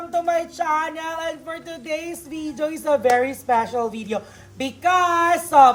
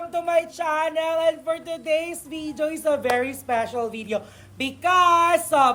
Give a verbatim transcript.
Welcome to my channel, and for today's video is a very special video because uh,